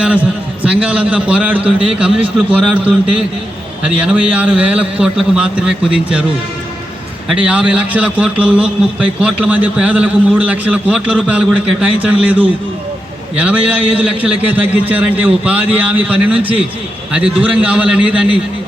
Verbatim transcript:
సంఘాలంతా పోరాడుతుంటే, కమ్యూనిస్టులు పోరాడుతుంటే అది ఎనభై ఆరు వేల కోట్లకు మాత్రమే కుదించారు. అంటే యాభై లక్షల కోట్లలో ముప్పై కోట్ల మంది పేదలకు మూడు లక్షల కోట్ల రూపాయలు కూడా కేటాయించడం లేదు. ఎనభై ఐదు లక్షలకే తగ్గించారంటే ఉపాధి హామీ పని నుంచి అది దూరం కావాలని దాన్ని